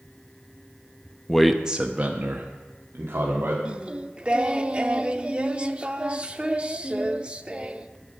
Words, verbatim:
Wait, said Bentner, and caught him by the... Det er det Jespers fødselsdag.